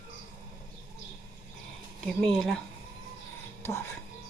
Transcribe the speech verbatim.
جميلة تحفة.